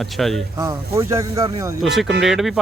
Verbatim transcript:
ਅੱਛਾ ਜੀ। ਹਾਂ ਕੋਈ ਚੈਕਿੰਗ ਕਰਨੀ ਆਉਂਦੀ। ਤੁਸੀਂ ਕੰਪਲੀਟ ਵੀ